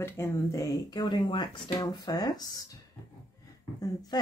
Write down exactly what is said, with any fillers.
Put in the gilding wax down first, and then